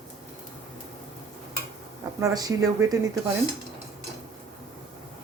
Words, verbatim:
আপনারা শিলেও বেটে নিতে পারেন।